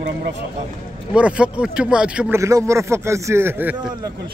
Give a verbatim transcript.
مرفقة مرفقة وانتم عندكم الغلا ومرفقة. لا لا كل